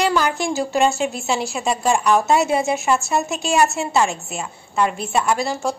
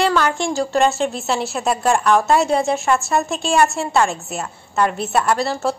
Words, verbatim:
মার্কিন যুক্তরাষ্ট্রের ভিসা নিষেধাজ্ঞার আওতায় দুই হাজার সাত সাল থেকেই আছেন তারেক জিয়া। তার ভিসা আবেদন